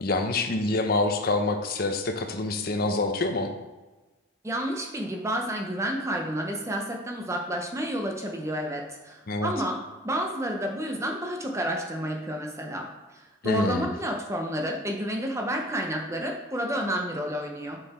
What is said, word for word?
Yanlış bilgiye maruz kalmak siyasete katılım isteğini azaltıyor mu? Yanlış bilgi bazen güven kaybına ve siyasetten uzaklaşmaya yol açabiliyor, evet. Evet. Ama bazıları da bu yüzden daha çok araştırma yapıyor mesela. Doğrulama Hımm. platformları ve güvenilir haber kaynakları burada önemli rol oynuyor.